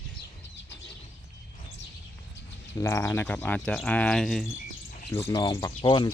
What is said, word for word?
ลานะครับอาจจะอายลูกน้องปักพ้น